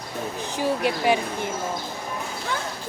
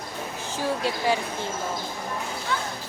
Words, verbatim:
asciughe per filo.